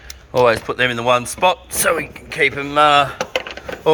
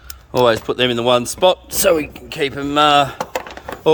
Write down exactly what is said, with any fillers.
Always put them in the one spot so we can keep them uh,